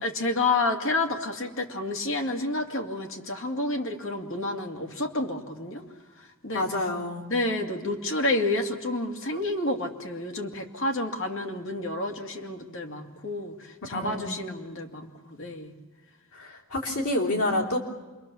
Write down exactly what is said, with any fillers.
아, 제가 캐나다 갔을 때 당시에는 생각해보면 진짜 한국인들이 그런 문화는 없었던 것 같거든요. 근데 맞아요. 네, 노- 노출에 의해서 좀 생긴 것 같아요. 요즘 백화점 가면은 문 열어주시는 분들 많고, 음, 잡아주시는 분들 많고, 네. 확실히 우리나라도